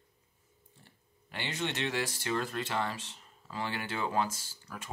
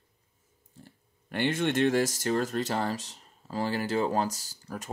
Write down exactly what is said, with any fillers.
I usually do this two or three times. I'm only going to do it once or twice.